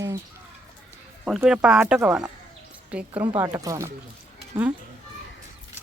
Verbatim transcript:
ഓനക്ക് പിന്നെ പാട്ടൊക്കെ വേണം, സ്പീക്കറും പാട്ടൊക്കെ വേണം.